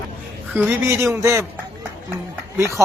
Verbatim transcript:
คือพี่ๆที่กรุงเทพวิเคราะห์